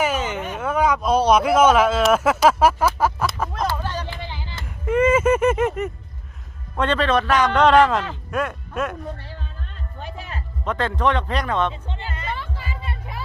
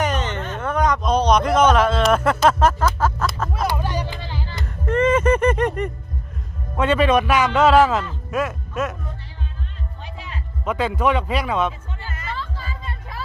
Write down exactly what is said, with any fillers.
แล้วก็เอาออกขึ้นเขาละเออไม่ออกได้จะไปไหนนะว่าจะไปโดดน้ำเด้อทั้งนั้นเฮ้เฮ้ว่าเต้นโชว์จากเพลงนะวะ